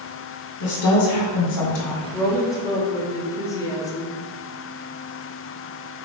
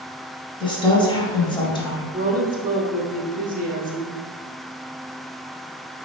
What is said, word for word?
This does happen sometimes. Roland spoke with enthusiasm.